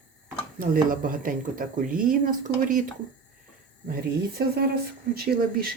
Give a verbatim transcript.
Налила багатенько так олії на сковорідку. Нагріється зараз, включила більше